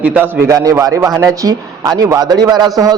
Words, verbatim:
तिथंच वेगाने वारे वाहण्याची आणि वादळी वाऱ्यासह